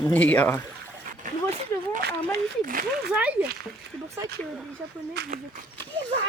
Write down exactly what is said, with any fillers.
Yeah. Nous voici devant un magnifique bonsaï. C'est pour ça que les Japonais disent bonsaï.